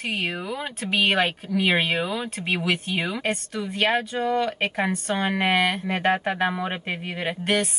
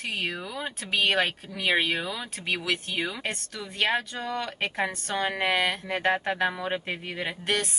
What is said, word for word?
to you, to be like near you, to be with you. Es tu viaggio e canzone me data d'amore per vivere. This